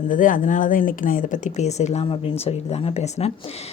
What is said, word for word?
வந்தது. அதனால தான் இன்றைக்கி நான் இதை பற்றி பேசலாம் அப்படின்னு சொல்லிட்டு தாங்க பேசுகிறேன்.